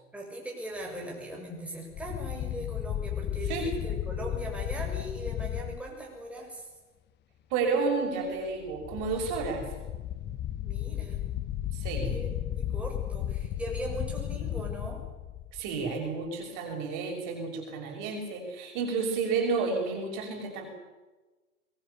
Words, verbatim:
A ti te queda relativamente cercano ahí de Colombia, porque sí. Dijiste de Colombia a Miami, y de Miami, ¿cuántas horas? Fueron, ya te digo, como dos horas. Mira. Sí. Qué corto. Y había muchos gringos, ¿no? Sí, hay mucho estadounidense, hay mucho canadiense, inclusive no, y vi mucha gente tan